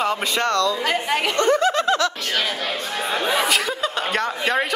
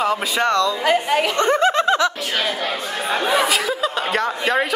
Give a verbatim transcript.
Oh, Michelle. I, I... yeah, yeah, Rachel.